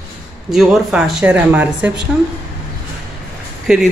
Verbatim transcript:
دي غرفة على الشارع مع ريسبشن.